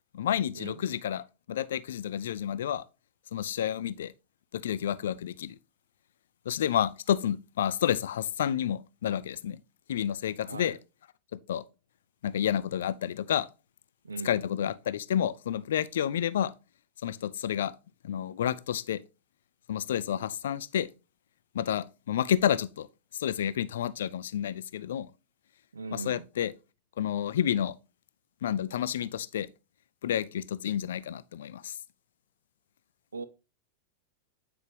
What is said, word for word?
毎日ろくじから、まあ、だいたいくじとかじゅうじまではその試合を見てドキドキワクワクできる。そしてまあ一つ、まあ、ストレス発散にもなるわけですね。日々の生活でちょっとなんか嫌なことがあったりとか疲れたことがあったりしても、そのプロ野球を見ればその一つそれがあの娯楽としてそのストレスを発散して、また、まあ、負けたらちょっとストレスが逆に溜まっちゃうかもしれないですけれども、うんまあ、そうやってこの日々のなんだろう楽しみとしてプロ野球一ついいんじゃないかなって思います。お